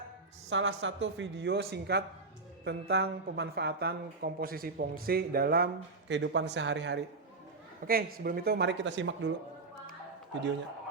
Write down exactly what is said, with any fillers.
salah satu video singkat tentang pemanfaatan komposisi fungsi dalam kehidupan sehari-hari. Oke, sebelum itu mari kita simak dulu videonya.